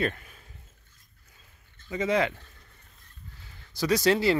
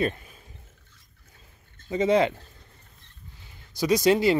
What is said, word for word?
Here, look at that. So this Indian